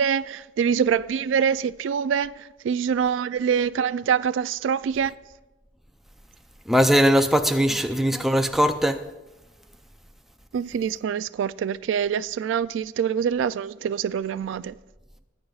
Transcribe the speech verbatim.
devi sopravvivere se piove, se ci sono delle calamità catastrofiche. Ma se nello spazio finisce- finiscono le scorte? Non finiscono le scorte perché gli astronauti, tutte quelle cose là, sono tutte cose programmate.